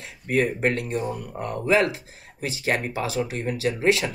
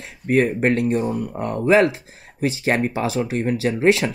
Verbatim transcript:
be building your own uh, wealth, which can be passed on to even generations.